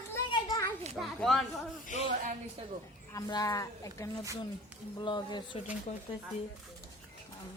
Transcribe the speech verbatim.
আমরা একটা নতুন ব্লগের শুটিং করতেছি।